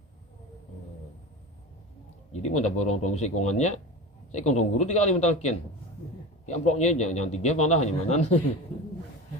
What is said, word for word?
Jadi mun tak borong tong sekongannya, sekong tong guru tiga kali mentalkin. Yang bloknya jangan jangan tiga bang dah hanya mana.